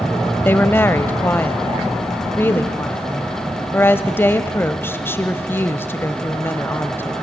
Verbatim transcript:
They were married quietly, really quietly, for as the day approached, she refused to go to another auditor.